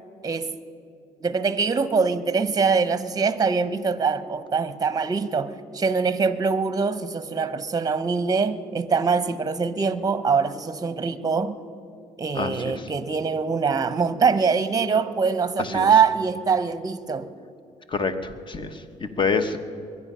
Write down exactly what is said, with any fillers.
es, depende de qué grupo de interés sea de la sociedad, está bien visto o está mal visto. Yendo a un ejemplo burdo, si sos una persona humilde, está mal si perdés el tiempo. Ahora, si sos un rico eh, que tiene una montaña de dinero, puede no hacer Así nada es. y está bien visto. Correcto, así es. Y puedes